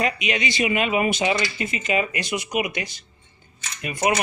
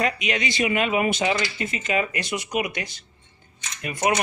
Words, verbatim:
Y adicional vamos a rectificar esos cortes en forma